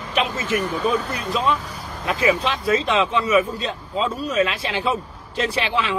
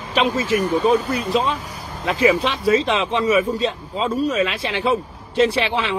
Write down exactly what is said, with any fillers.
Trong quy trình của tôi quy định rõ là kiểm soát giấy tờ con người phương tiện có đúng người lái xe này không, trên xe có hàng